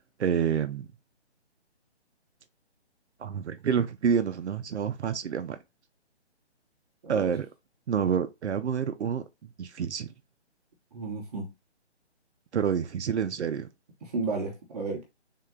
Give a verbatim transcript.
Eh, vamos a ver, que lo que pidiendo son demasiado fáciles, vale. A ver, no, pero te voy a poner uno difícil, Ujú. pero difícil en serio. Vale, a ver.